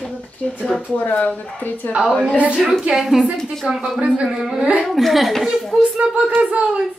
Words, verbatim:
Как третья опора, как третья опора. А у меня же руки антисептиком побрызганы. Невкусно показалось.